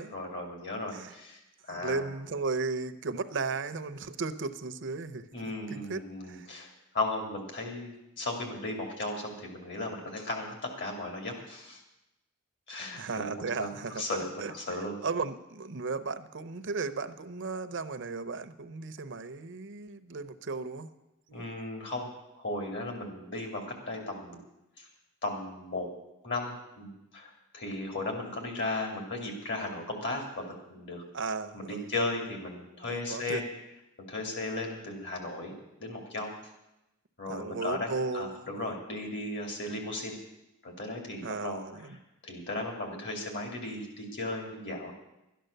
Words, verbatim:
Rồi, rồi, mình nhớ rồi. À. Lên xong rồi, kiểu, mất đà ấy, xong rồi trôi tuột xuống dưới ấy, Ừm, kinh phết. hông, hông, mình thấy sau khi mình đi Mộc Châu xong thì mình nghĩ là mình có thể căng hết tất cả mọi loại dốc. À, thế hả? Thật sự, thật sự luôn. Ơ, còn với bạn cũng thế thì bạn cũng, ơ, ra ngoài này là bạn cũng đi xe máy lên Mộc Châu, đúng không? Ừm, không, hồi đó là mình đi vào cách đây tầm tầm một năm, ừm, thì hồi đó mình có đi ra mình có dịp ra Hà Nội công tác và mình được À, mình đi vâng. chơi thì mình thuê Quá xe tuyệt. mình thuê xe lên từ Hà Nội đến Mộc Châu, À, rồi mình ngồi ở ô đấy tô. ờ, đúng rồi, đi đi, ơ, xe limousine, rồi tới đấy thì bắt đầu À. thì tới đấy bắt đầu mới thuê xe máy để đi đi chơi, đi dạo.